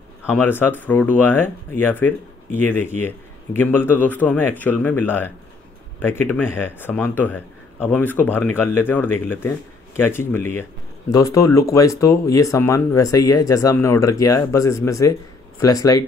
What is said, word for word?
हमारे साथ फ्रॉड हुआ है या फिर ये देखिए गिम्बल तो दोस्तों हमें एक्चुअल में मिला है, पैकेट में है, सामान तो है। अब हम इसको बाहर निकाल लेते हैं और देख लेते हैं क्या चीज़ मिली है। दोस्तों लुक वाइज तो ये सामान वैसा ही है जैसा हमने ऑर्डर किया है, बस इसमें से फ्लैश लाइट